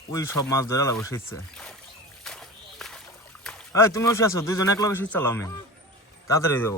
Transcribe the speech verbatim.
ওই সব মাছ ধরে লাগবো শীতছে। এই তুমি বসে আছো, দুইজন এক লগে শীত চালাও, আমি তাড়াতাড়ি দেবো।